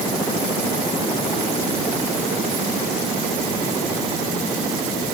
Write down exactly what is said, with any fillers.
(no speech)